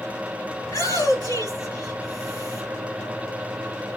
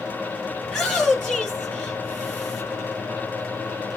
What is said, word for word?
Oh, jeez.